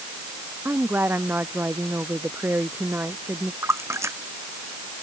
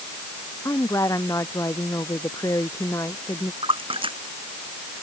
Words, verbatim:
I'm glad I'm not driving over the prairie tonight, said Miss